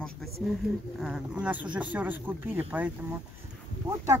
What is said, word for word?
Может быть, угу. У нас уже все раскупили, поэтому вот так